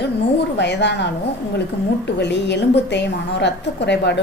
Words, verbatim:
நூறு வயதானாலும் உங்களுக்கு மூட்டு வலி, எலும்பு தேய்மானம், இரத்த குறைபாடு